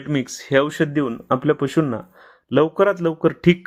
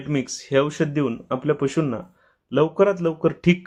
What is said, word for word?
mix हे औषध देऊन आपल्या पशूंना लवकरात लवकर ठीक